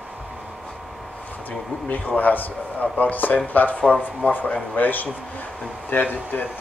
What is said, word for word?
I think Micro has about the same platform, more for animation, and there the, the,